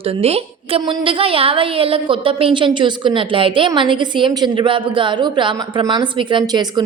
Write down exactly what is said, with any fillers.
ఇక ముందుగా యాభై ఏళ్ల కొత్త పెన్షన్ చూసుకున్నట్లయితే మనకి సీఎం చంద్రబాబు గారు ప్రమాణ స్వీకారం చేసుకున్న